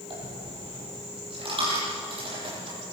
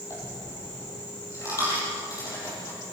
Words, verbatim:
(no speech)